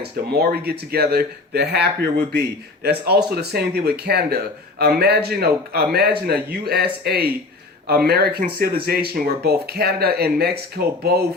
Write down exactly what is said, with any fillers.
The more we get together, the happier we'll be. That's also the same thing with Canada. Imagine a, imagine a U S A American civilization where both Canada and Mexico both